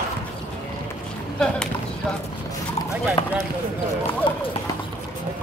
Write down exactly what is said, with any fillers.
还敢这样子？